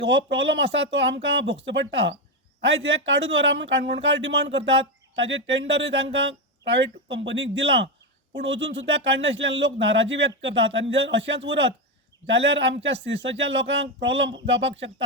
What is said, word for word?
हो प्रॉब्लम आसा तो आमकां भोगचो पडटा. आयज हे काडून व्हरा म्हूण काणकोणकार डिमांड करतात. ताजें टेंडरूय तांकां प्रायवेट कंपनीक दिलां पूण अजून सुद्दां काडनाशिल्ल्यान लोक नाराजी व्यक्त करतात. आनी जर अशेंच उरत जाल्यार आमच्या सिरसाच्या लोकांक प्रॉब्लम जावपाक शकता.